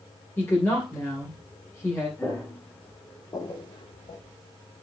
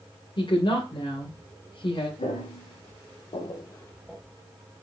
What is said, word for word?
He could not now. He had